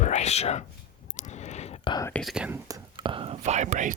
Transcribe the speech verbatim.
pressure. Uh, it can uh, vibrate